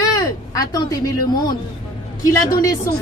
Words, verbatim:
Dieu a tant aimé le monde qu'il a donné son